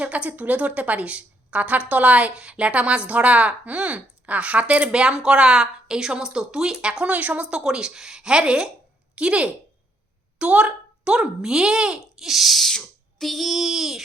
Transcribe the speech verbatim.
কাছে তুলে ধরতে পারিস, কাঁথার তলায় ল্যাটা মাছ ধরা, হুম হাতের ব্যায়াম করা, এই সমস্ত তুই এখনও এই সমস্ত করিস। হ্যাঁ রে, কী রে তোর তোর মেয়ে, ইস সত্যি